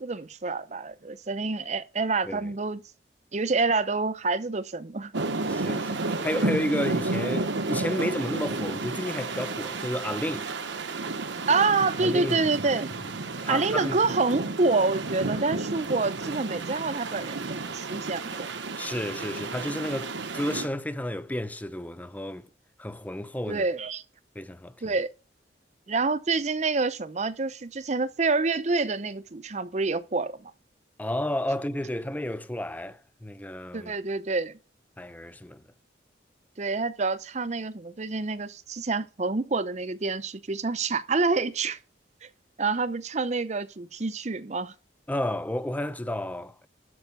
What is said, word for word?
不怎么出来吧。设定艾艾拉他们都，尤其艾拉都孩子都生了。还有还有一个以前以前没怎么那么火，我觉得最近还比较火，就是阿令。啊，对对对对对，阿令的歌很火，我觉得，但是我基本没见过他本人怎么出现过。是是是，他就是那个歌声非常的有辨识度，然后很浑厚的，非常好听。对。然后最近那个什么，就是之前的飞儿乐队的那个主唱不是也火了吗？哦哦，对对对，他们有出来那个。对对对对。反儿什么的。对，他主要唱那个什么，最近那个之前很火的那个电视剧叫啥来着？然后他不是唱那个主题曲吗？嗯，我我好像知道。